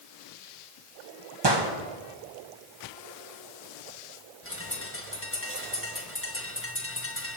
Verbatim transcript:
(no speech)